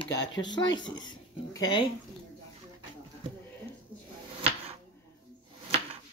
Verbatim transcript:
You got your slices, okay?